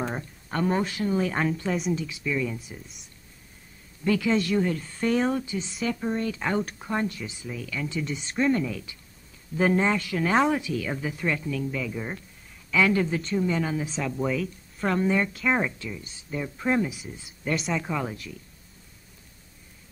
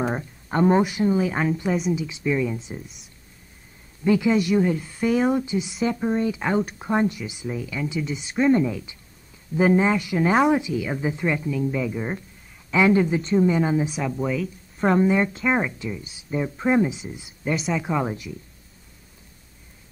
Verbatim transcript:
emotionally unpleasant experiences, because you had failed to separate out consciously and to discriminate the nationality of the threatening beggar and of the two men on the subway from their characters, their premises, their psychology.